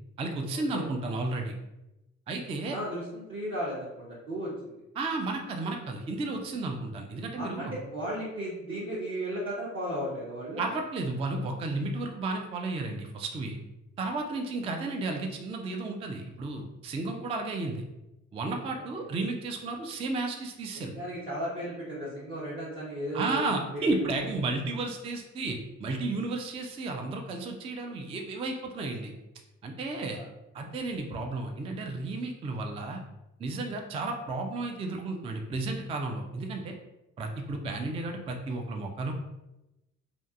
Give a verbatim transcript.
ఆళ్ళకొచ్చేసిందనుకుంటాను already. అయితే నాకు తెలిసి త్రీ రాలేదనుకుంటా. టూ వచ్చింది. ఆ! మనకు కాదు, మనకు కాదు. హిందీలో వచ్చేసిందనుకుంటాను. ఎందుకంటే ఆ! మీరు అంటే వాళ్ళింక ఇది దీన్ని ఈళ్ళ కథను ఫాలో అవ్వట్లేదా వాళ్ళు? అవ్వట్లేదు. వాళ్ళు ఒక లిమిట్ వరకు బానే ఫాలో అయ్యారండి ఫస్ట్‌వి. తర్వాత నుంచి ఇంక అదేనండి ఆళ్ళకి చిన్నదేదో ఉంటది. ఇప్పుడు 'సింగం' కూడా అలాగే అయింది. వన్ పార్ట్ రీమేక్ చేసుకున్నారు. సేమ్ యాస్ ఇట్ ఈజ్ తీసేసారు. దానికి చాలా పేర్లు పెట్టారుగా 'సింగం రిటర్న్స్' అని ఆ! ఏదేదో ఇప్పుడు ఏకంగా పేర్లు మల్టీవర్స్ చేసి, మల్టీ యూనివర్స్ చేసి ఆళ్ళందరూ కలిసొచ్చేయడాలు ఏవేవో అయిపోతున్నాయండి. అంటే ఆ! అదేనండి ప్రాబ్లమ్. ఏంటంటే రీమేక్‌ల వల్ల నిజంగా చాలా ప్రాబ్లమ్ అయితే ఎదుర్కొంటున్నాడు ప్రెజెంట్ కాలంలో. ఎందుకంటే ప్రతి ఇప్పుడు పాన్ ఇండియా కాబట్టి ప్రతి ఒక్కళ్ళ మొఖాలు